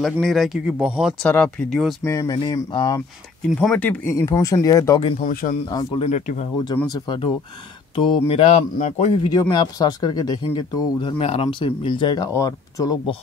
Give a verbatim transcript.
लग नहीं रहा है क्योंकि बहुत सारा वीडियोस में मैंने इन्फॉर्मेटिव इन्फॉर्मेशन दिया है, डॉग इन्फॉर्मेशन, गोल्डन रिट्रीवर हो, जर्मन शेफर्ड हो। तो मेरा कोई भी वीडियो में आप सर्च करके देखेंगे तो उधर में आराम से मिल जाएगा। और जो लोग बहुत